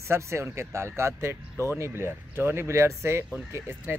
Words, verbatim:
सबसे उनके ताल्लुकात थे टोनी ब्लेयर। टोनी ब्लेयर से उनके इतने